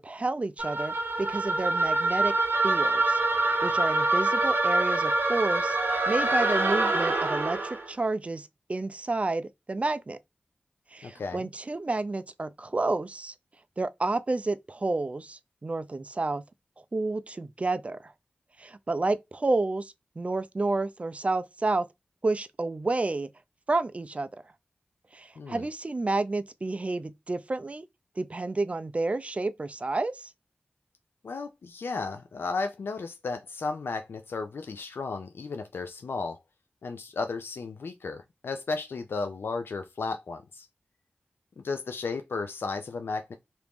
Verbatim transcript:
repel each other because of their magnetic fields, which are invisible areas of force made by the movement of electric charges inside the magnet. Okay. When two magnets are close, their opposite poles, north and south, pull together. But like poles, north-north or south-south, push away from each other. Hmm. Have you seen magnets behave differently depending on their shape or size? Well, yeah, I've noticed that some magnets are really strong even if they're small, and others seem weaker, especially the larger flat ones. Does the shape or size of a magnet